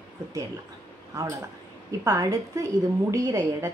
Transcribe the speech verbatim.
குத்திடலாம். அவ்வளோதான். இப்போ அடுத்து இது முடிகிற இடத்துல